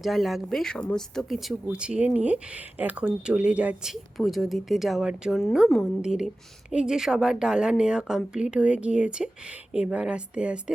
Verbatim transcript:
যা লাগবে সমস্ত কিছু গুছিয়ে নিয়ে এখন চলে যাচ্ছি পুজো দিতে যাওয়ার জন্য মন্দিরে। এই যে সবার ডালা নেওয়া কমপ্লিট হয়ে গিয়েছে, এবার আস্তে আস্তে